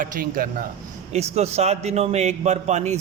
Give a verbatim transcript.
Watering करना। इसको सात दिनों में एक बार पानी